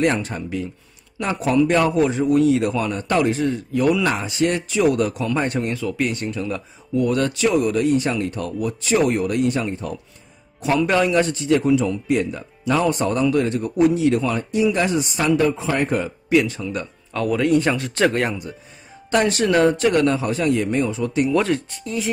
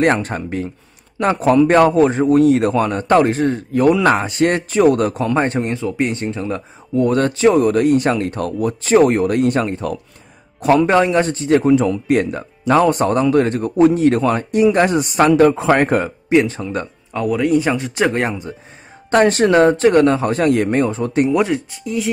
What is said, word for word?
量产兵。那狂飙或者是瘟疫的话呢，到底是由哪些旧的狂派成员所变形成的？我的旧有的印象里头，我旧有的印象里头，狂飙应该是机械昆虫变的，然后扫荡队的这个瘟疫的话呢，应该是 Thundercracker 变成的啊，我的印象是这个样子。但是呢，这个呢好像也没有说定，我只依稀